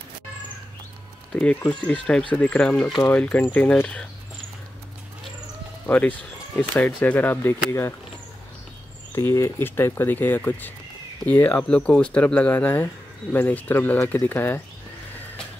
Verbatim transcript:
तो ये कुछ इस टाइप से दिख रहा है हम लोग का ऑयल कंटेनर। और इस इस साइड से अगर आप देखिएगा तो ये इस टाइप का दिखेगा कुछ। ये आप लोग को उस तरफ लगाना है, मैंने इस तरफ लगा के दिखाया है।